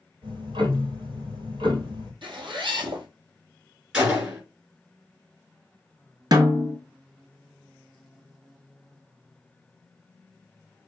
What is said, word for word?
(no speech)